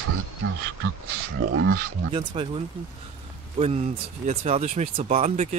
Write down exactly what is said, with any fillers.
fettes Stück Fleisch mit ihren zwei Hunden. Und jetzt werde ich mich zur Bahn begeben.